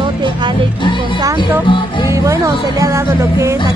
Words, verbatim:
a al equipo Santo y bueno, se le ha dado lo que es la